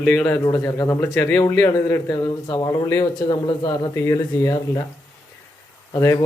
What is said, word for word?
ഉള്ളിയുടെ അതിൻ്റെ കൂടെ ചേർക്കാം. നമ്മൾ ചെറിയ ഉള്ളിയാണ് ഇതിനെടുത്തത്, സവാള ഉള്ളി വെച്ച് നമ്മൾ സാധാരണ തീയൽ ചെയ്യാറില്ല. അതേപോലെ